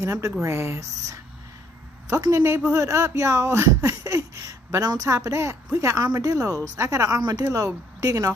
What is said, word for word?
Picking up the grass. Fucking the neighborhood up, y'all. But on top of that, we got armadillos. I got an armadillo digging a